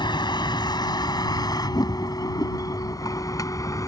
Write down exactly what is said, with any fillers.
(no speech)